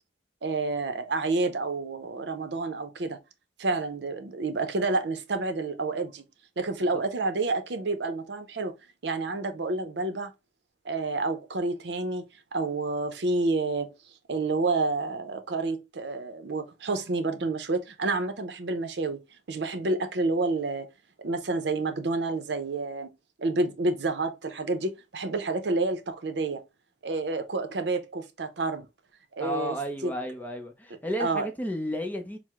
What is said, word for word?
آآ أعياد أو رمضان أو كده، فعلًا د د يبقى كده لأ نستبعد الأوقات دي، لكن في الأوقات العادية أكيد بيبقى المطاعم حلوة، يعني عندك باقول لك بلبع آآ أو قرية هاني أو في اللي هو قرية وحسني برضه المشويات، أنا عامةً باحب المشاوي، مش باحب الأكل اللي هو ال مثلًا زي ماكدونالدز زي البيت بيتزا هات الحاجات دي، باحب الحاجات اللي هي التقليدية آآ ك كباب، كفتة، طرب، آآ آه، أيوه، ستيك أيوه، أيوه، اللي هي آه. الحاجات اللي هي دي